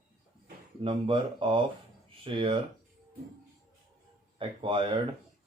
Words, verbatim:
number of share acquired